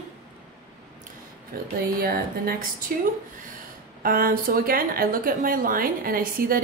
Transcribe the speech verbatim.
for the, uh, the next two. Um, so again, I look at my line and I see that